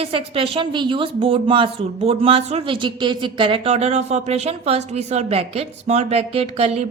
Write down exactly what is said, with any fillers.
this expression we use BODMAS rule. BODMAS rule which dictates the correct order of operation. First we solve bracket, small bracket, curly